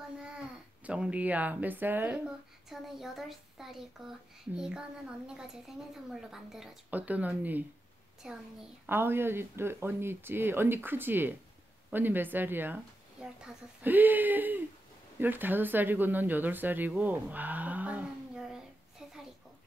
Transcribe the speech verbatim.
이거는 정리야. 몇 살? 그리고 저는 여덟 살이고 음. 이거는 언니가 제 생일 선물로 만들어줘. 어떤 언니? 제 언니요. 아우, 야, 너 언니 있지? 언니 크지? 언니 몇 살이야? 열다섯 살. 열다섯 살이고 넌 여덟 살이고. 와. 오빠는 열세 살이고.